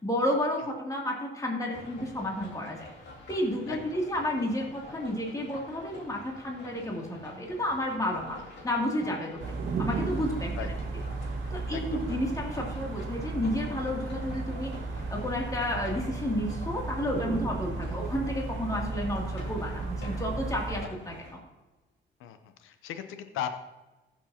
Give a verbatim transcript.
বড়, বড় ঘটনা মাথা ঠান্ডা রেখে কিন্তু সমাধান করা যায়। তো এই দুটো টা জিনিসই আমার নিজের কথা নিজেকে বলতে হবে এবং মাথা ঠান্ডা রেখে বোঝাতে হবে। এটা তো আমার বাবা-মা। না বুঝে যাবে কোথায়? আমাকে তো বুঝবে রাইট। তো এই একদম। জিনিসটা আমি সবসময় বোঝাই যে নিজের ভালোর জন্য যদি তুমি আ কোন একটা ডিসিশন নিচ্ছ তাহলে ওটার মধ্যে অটল থাকো। ওখান থেকে কখনো আসলে নড়চড় করবা না। যত চাপই আসুক না কেন। হুম, হুম। সেক্ষেত্রে কি তার